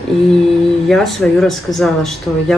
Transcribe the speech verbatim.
И я свою рассказала, что я